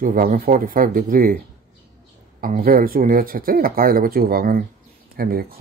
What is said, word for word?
chu wangin forty-five degree ang vel chu ni che che na kai la ba chu wangin hemi